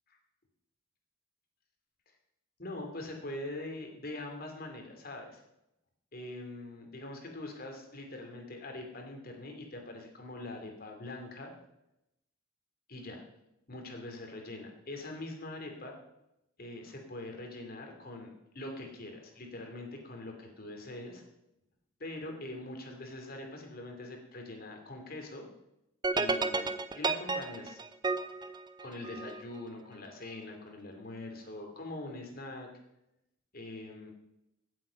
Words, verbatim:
No, pues se puede de, de ambas maneras, ¿sabes? Em, digamos que tú buscas literalmente arepa en internet y te aparece como la arepa blanca y ya, muchas veces rellena. Esa misma arepa eh, se puede rellenar con lo que quieras, literalmente con lo que tú desees, pero eh, muchas veces esa arepa simplemente se rellena con queso y, y la acompañas con el desayuno, con la cena, con el almuerzo, como un snack. em,